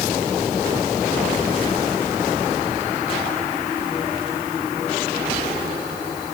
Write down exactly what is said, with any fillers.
(no speech)